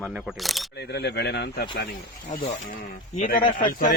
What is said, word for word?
ಮೊನ್ನೆ ಕೊಟ್ಟಿದ್ದಾರೆ ಇದರಲ್ಲಿ ಬೆಳೆನ ಅಂತ ಪ್ಲಾನಿಂಗ್ ಅದು ಈ ತರ